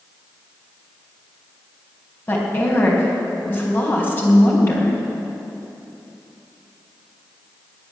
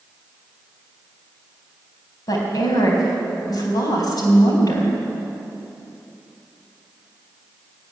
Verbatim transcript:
But Eric was lost in wonder.